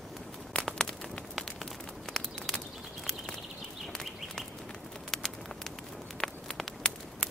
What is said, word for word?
(no speech)